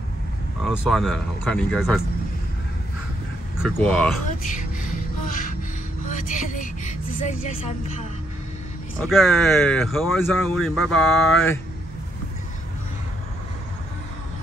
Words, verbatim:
然后算了，我看你应该快快挂了。我电我我电力只剩下三趴。OK， 合欢山五岭，拜拜。